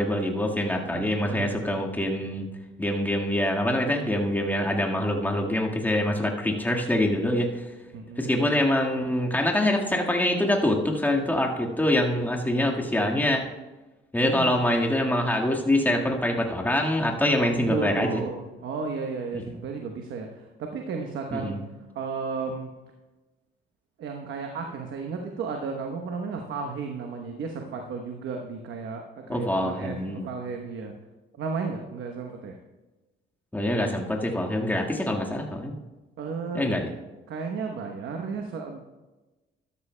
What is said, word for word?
Beribul ya nggak tahu aja, emang saya suka mungkin game-game yang apa namanya, game-game yang ada makhluk-makhluknya, mungkin saya emang suka creatures ya gitu ya. Meskipun emang karena kan saya saya pakainya itu udah tutup, saat itu Ark itu yang aslinya officialnya. Jadi kalau main itu emang harus di server private orang atau ya main single player aja. Oh iya iya iya, single player juga bisa ya. Tapi kayak misalkan hmm. um, yang kayak Ark yang saya ingat itu ada kamu apa namanya Valheim namanya, dia survival juga di kayak, kayak oh Valheim Valheim iya namanya nggak nggak sempet ya kayaknya nggak sempet sih. Valheim gratis ya kalau nggak salah Valheim uh, eh enggak ya kayaknya bayar ya